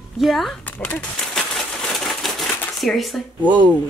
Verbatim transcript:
Yeah? Okay. Seriously? Whoa,